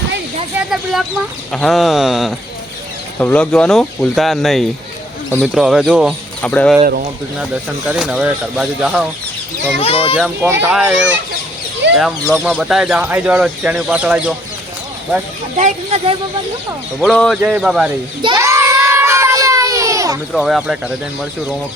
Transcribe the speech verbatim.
હા તો બ્લોગ જોવાનું ભૂલતા નહીં. તો મિત્રો હવે જો આપણે હવે રોમાપીરના દર્શન કરીને હવે ઘર બાજુ જાઓ. તો મિત્રો જેમ કોમ થાય એમ બ્લોગમાં બતાવી જાઓ. આવી જવાડો ત્યાંની પાછળ આવી જાઓ બસ. તો બોલો જય બાબા રી. મિત્રો હવે આપણે ઘરે જઈને મળશું રોમ